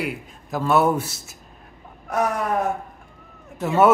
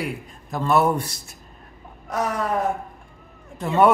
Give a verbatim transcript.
the most, uh, the most.